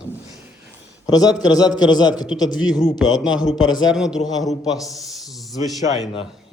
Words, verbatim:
Розетки, розетки, розетки. Тут дві групи. Одна група резервна, друга група звичайна.